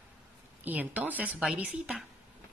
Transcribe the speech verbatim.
Y entonces va y visita.